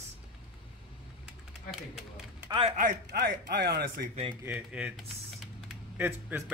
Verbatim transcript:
I think it will. I I I, I honestly think it, it's it's it's.